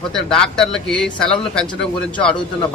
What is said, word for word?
పోతే డాక్టర్లకి సెలవులు పెంచడం గురించి అడుగుతున్న